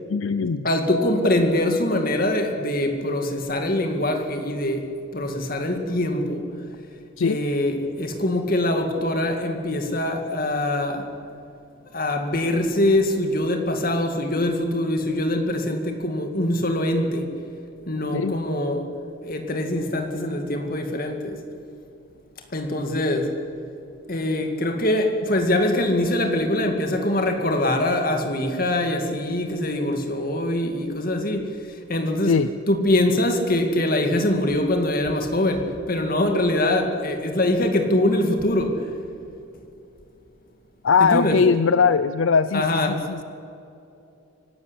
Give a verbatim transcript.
Al tú comprender su manera de, de procesar el lenguaje y de procesar el tiempo, sí. eh, es como que la doctora empieza a, a verse su yo del pasado, su yo del futuro y su yo del presente como un solo ente, no sí. como eh, tres instantes en el tiempo diferentes. Entonces... Eh, creo que, pues ya ves que al inicio de la película empieza como a recordar a, a su hija y así, que se divorció y, y cosas así. Entonces sí. tú piensas que, que la hija se murió cuando era más joven, pero no, en realidad eh, es la hija que tuvo en el futuro. Ah, ok, es verdad, es verdad, sí, Ajá. sí, sí, sí.